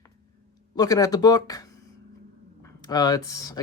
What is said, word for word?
Looking at the book, uh, it's